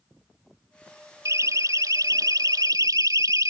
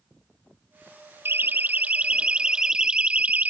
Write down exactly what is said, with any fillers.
(no speech)